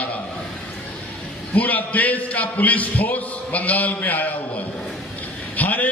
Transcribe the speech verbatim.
पूरा देश का पुलिस फोर्स बंगाल में आया हुआ है। हर